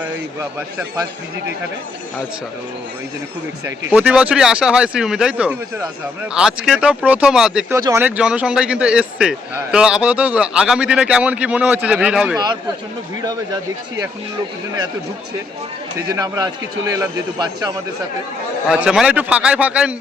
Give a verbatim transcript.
এই বাচ্চার first visit এখানে। আচ্ছা, তো এই জন্য খুব এক্সাইটেড। প্রতি বছরই আসা হয় শ্রীভূমি, তাই তো? প্রতি বছর আসা। আমরা আজকে তো প্রথম দেখতে পাচ্ছি অনেক জনসংখ্যাই কিন্তু এসছে। তো আপাতত আগামী দিনে কেমন কি মনে হচ্ছে যে ভিড় হবে? আর প্রচন্ড ভিড় হবে, যা দেখছি এখন লোকজন এত ঢুকছে, সেই জন্য আমরা আজকে চলে এলাম, যেহেতু বাচ্চা আমাদের সাথে। আচ্ছা, মানে একটু ফাঁকায় ফাঁকায়